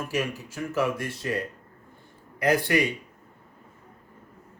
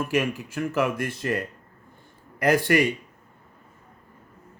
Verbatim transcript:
के अंकेक्षण का उद्देश्य है। ऐसे